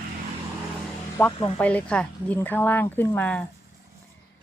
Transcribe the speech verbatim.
วักลงไปเลยค่ะดินข้างล่างขึ้นมา